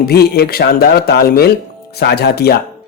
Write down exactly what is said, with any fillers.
भी एक शानदार तालमेल साझा किया।